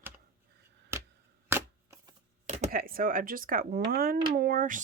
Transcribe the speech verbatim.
Okay, so I've just got one more